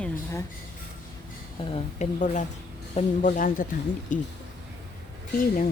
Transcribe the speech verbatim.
นี่นะคะเออเป็นโบราณเป็นโบราณสถานอีกที่หนึ่ง